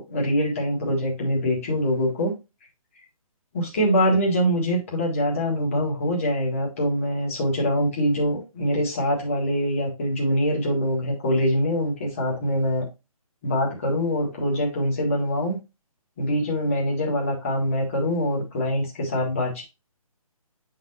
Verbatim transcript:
Real time project में बेचूँ लोगों को। उसके बाद में जब मुझे थोड़ा ज़्यादा अनुभव हो जाएगा, तो मैं सोच रहा हूँ कि जो मेरे साथ वाले या फिर जूनियर जो लोग हैं कॉलेज में, उनके साथ में मैं बात करूँ और प्रोजेक्ट उनसे बनवाऊँ। बीच में मैनेजर वाला काम मैं करूँ और क्लाइंट्स के साथ बातचीत